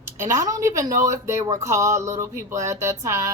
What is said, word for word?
And I don't even know if they were called little people at that time.